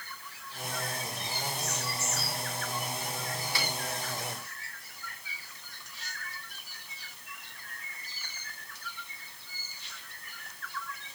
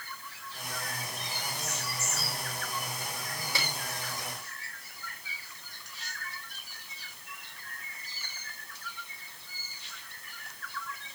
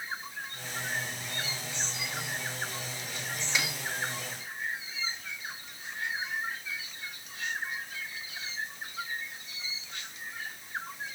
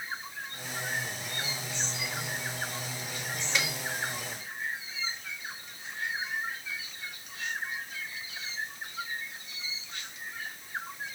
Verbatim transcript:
(no speech)